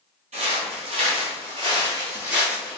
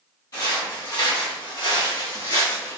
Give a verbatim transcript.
(no speech)